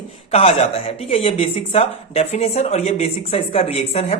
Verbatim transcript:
कहा जाता है। ठीक है, ये बेसिक सा डेफिनेशन और ये बेसिक सा इसका रिएक्शन है।